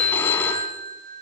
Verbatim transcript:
(no speech)